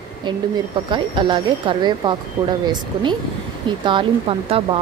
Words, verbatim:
ఎండుమిరపకాయ అలాగే కరివేపాకు కూడా వేసుకుని ఈ తాలింపు అంతా బాగా